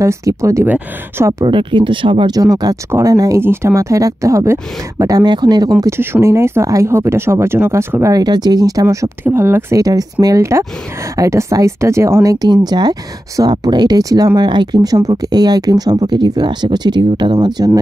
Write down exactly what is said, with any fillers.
একটা স্কিপ করে দিবে। সব প্রোডাক্ট কিন্তু সবার জন্য কাজ করে না, এই জিনিসটা মাথায় রাখতে হবে। বাট আমি এখন এরকম কিছু শুনি নাই, সো আই হোপ এটা সবার জন্য কাজ করবে। আর এটা যে জিনিসটা আমার সব থেকে ভালো লাগছে এটার স্মেলটা আর এটা সাইজটা যে অনেক দিন যায়। সো আপুরা এটাই ছিল আমার আই ক্রিম সম্পর্কে এই আই ক্রিম সম্পর্কে রিভিউ। আশা করছি রিভিউটা তোমার জন্য